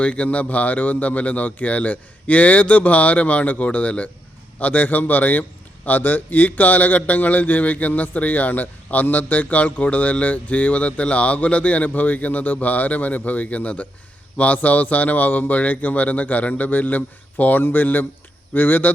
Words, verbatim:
ഉപയോഗിക്കുന്ന ഭാരവും തമ്മിൽ നോക്കിയാൽ ഏത് ഭാരമാണ് കൂടുതൽ? അദ്ദേഹം പറയും അത് ഈ കാലഘട്ടങ്ങളിൽ ജീവിക്കുന്ന സ്ത്രീയാണ് അന്നത്തേക്കാൾ കൂടുതൽ ജീവിതത്തിൽ ആകുലത അനുഭവിക്കുന്നത്, ഭാരം അനുഭവിക്കുന്നത്. മാസാവസാനമാകുമ്പോഴേക്കും വരുന്ന കറണ്ട് ബില്ലും ഫോൺ ബില്ലും വിവിധ